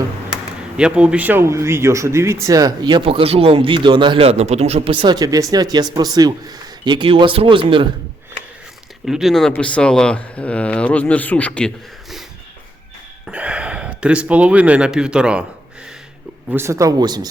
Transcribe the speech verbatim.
Я пообіцяв у відео, що дивіться, я покажу вам відео наглядно, тому що писати, об'ясняти, я спросив, який у вас розмір. Людина написала е, розмір сушки три з половиною на півтора, висота вісімдесят.